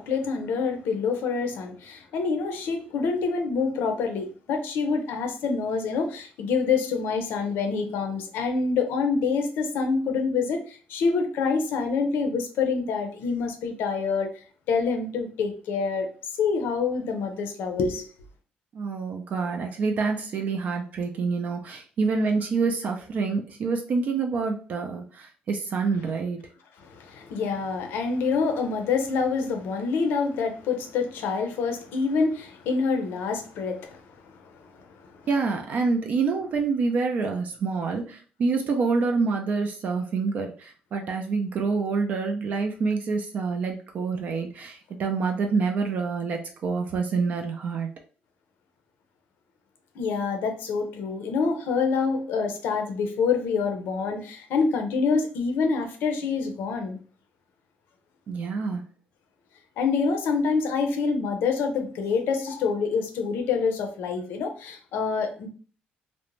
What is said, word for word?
chocolates under her pillow for her son. And you know, she couldn't even move properly, but she would ask the nurse, you know, give this to my son when he comes. And on days the son couldn't visit, she would cry silently, whispering that he must be tired, tell him to take care. See how the mother's love is. Oh God, actually, that's really heartbreaking. You know, even when she was suffering, she was thinking about uh, his son, right? Yeah, and you know, a mother's love is the only love that puts the child first, even in her last breath. Yeah, and you know, when we were uh, small, we used to hold our mother's uh, finger. But as we grow older, life makes us uh, let go, right? It, our mother never uh, lets go of us in her heart. Yeah, that's so true. You know, her love uh, starts before we are born and continues even after she is gone. Yeah. And you know, sometimes I feel mothers are the greatest story storytellers of life. You know, uh,